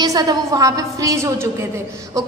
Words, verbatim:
ऐसा था वो वहाँ पे फ्रीज हो चुके थे।